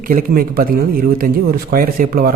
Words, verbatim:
கிழக்கு மேற்கு பார்த்தீங்கன்னா இருபத்தஞ்சு ஒரு ஸ்கொயர் ஷேப்பில் வர